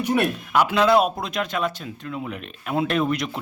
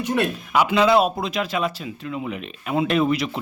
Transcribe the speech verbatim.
কিছু নেই। আপনারা অপপ্রচার চালাচ্ছেন তৃণমূলের, এমনটাই অভিযোগ।